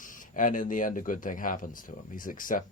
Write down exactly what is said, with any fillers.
And in the end, a good thing happens to him. He's accepted.